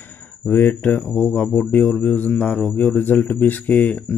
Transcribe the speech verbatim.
wait होगा, body और भी वजनदार होगी और रिजल्ट भी इसके